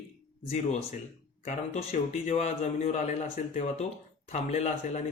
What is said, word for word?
zero असेल, कारण तो शेवटी जेव्हा जमिनीवर आलेला असेल तेव्हा तो थांबलेला असेल आणि